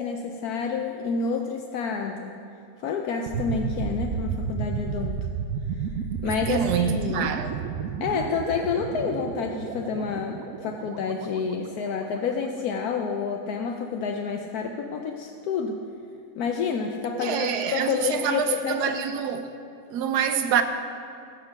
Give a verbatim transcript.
necessário em outro estado. Fora o gasto também que é, né, para uma faculdade de odonto. Mas é assim, muito caro. É, tanto é que eu não tenho vontade de fazer uma faculdade, sei lá, até presencial ou até uma faculdade mais cara por conta disso tudo. Imagina, ficar pagando... É, a gente acaba ficando ali no, no mais baixo.